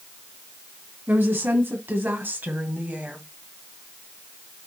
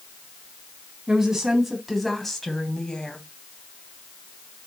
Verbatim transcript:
There was a sense of disaster in the air.